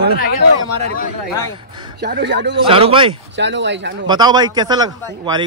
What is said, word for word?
हमारा रिपोर्टर शाहरुख शाहरुख शाहरुख भाई शाहरुख भाई शाहरुख बताओ भाई कैसा लगा?